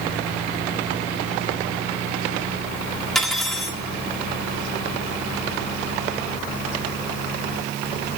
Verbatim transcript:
(no speech)